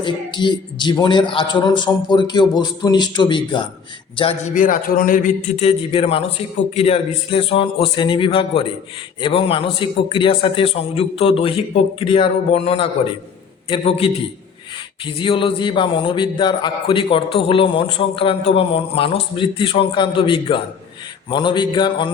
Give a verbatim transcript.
একটি জীবনের আচরণ সম্পর্কীয় বস্তুনিষ্ঠ বিজ্ঞান, যা জীবের আচরণের ভিত্তিতে জীবের মানসিক প্রক্রিয়ার বিশ্লেষণ ও শ্রেণীবিভাগ করে এবং মানসিক প্রক্রিয়ার সাথে সংযুক্ত দৈহিক প্রক্রিয়ারও বর্ণনা করে। এর প্রকৃতি ফিজিওলজি বা মনোবিদ্যার আক্ষরিক অর্থ হল মন সংক্রান্ত বা মানসবৃত্তি সংক্রান্ত বিজ্ঞান। মনোবিজ্ঞান